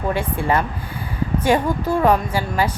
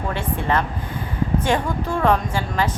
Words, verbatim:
করেছিলাম যেহেতু রমজান মাস